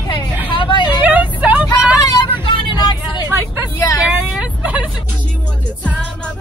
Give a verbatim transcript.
Okay, have I ever, so have I ever gone in an accident? Like the yeah. scariest. She wants the time of